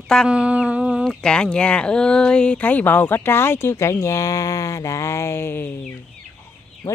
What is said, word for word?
tăng cả nhà ơi, thấy bầu có trái chưa cả nhà. Đây